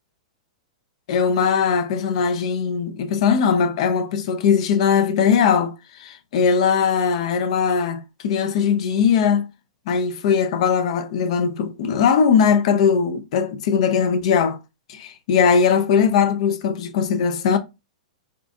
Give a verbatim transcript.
É uma personagem. É personagem não, é uma é uma pessoa que existe na vida real. Ela era uma criança judia, aí foi acabar leva- levando pro, lá no- na época do, da Segunda Guerra Mundial. E aí ela foi levada para os campos de concentração.